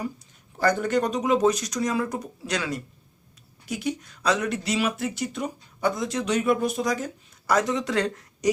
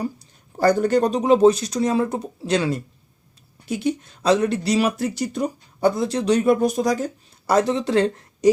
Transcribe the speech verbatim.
আয়তলেখের কতগুলো বৈশিষ্ট্য নিয়ে আমরা একটু জেনে নিই। কী কী? আয়তলেখটি দ্বিমাত্রিক চিত্র, অর্থাৎ হচ্ছে দৈর্ঘ্য প্রস্থ থাকে। আয়তক্ষেত্রের